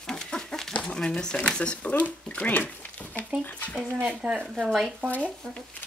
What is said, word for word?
What am I missing? Is this blue? Green. I think, isn't it the, the light white?